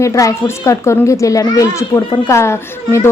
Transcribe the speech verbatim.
हे dry fruits cut करून घेतलेले आणि वेलची पूड पण का मी